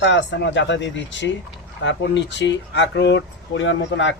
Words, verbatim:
বস্তা আছে আমরা যাতা দিয়ে দিচ্ছি। তারপর নিচ্ছি আখরোট, পরিমাণ মতন আখরোট।